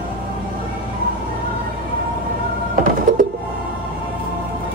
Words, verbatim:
(no speech)